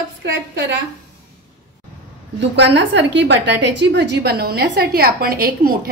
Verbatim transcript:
Subscribe करा। दुकानासारखी बटाट्याची भजी बनवण्यासाठी आपण एक मोठ्या